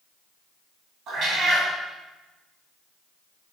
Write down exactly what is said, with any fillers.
(no speech)